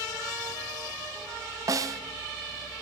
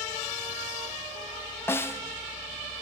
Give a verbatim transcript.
(no speech)